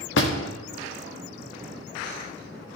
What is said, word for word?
(no speech)